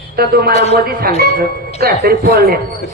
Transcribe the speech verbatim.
तर तुम्हाला मोदी सांगायचं काय तरी बोलण्यात